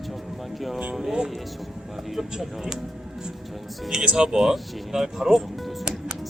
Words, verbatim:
정말 겨울에 속발이 되어 이게 사 번. 그다음에 바로